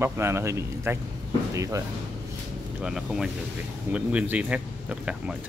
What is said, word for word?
Bóc ra nó hơi bị rách một tí thôi ạ, còn nó không ảnh hưởng gì, vẫn nguyên zin hết tất cả mọi thứ.